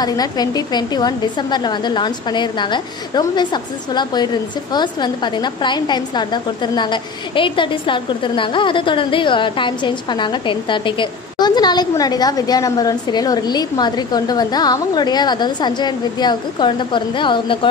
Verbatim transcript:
பார்த்தீங்கன்னா twenty twenty one டிசம்பரில் வந்து லான்ச் பண்ணியிருந்தாங்க. ரொம்பவே சக்ஸஸ்ஃபுல்லாக போயிட்டு இருந்துச்சு. ஃபர்ஸ்ட் வந்து பார்த்தீங்கன்னா ப்ரைம் டைம் ஸ்லாட் தான் கொடுத்துருந்தாங்க. எயிட் தேர்ட்டி ஸ்லாட் கொடுத்துருந்தாங்க. அதை தொடர்ந்து டைம் சேஞ்ச் பண்ணாங்க டென் தேர்ட்டிக்கு. கொஞ்ச நாளைக்கு முன்னாடி தான் வித்யா நம்பர் ஒன் சீரியல் ஒரு லீப் மாதிரி கொண்டு வந்து அவங்களுடைய அதாவது சஞ்சய் அண்ட் வித்யாவுக்கு குழந்தை பிறந்து அந்த